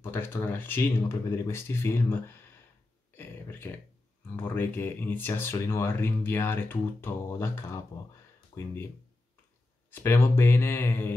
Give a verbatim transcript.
poter tornare al cinema per vedere questi film, eh, perché non vorrei che iniziassero di nuovo a rinviare tutto da capo, quindi speriamo bene.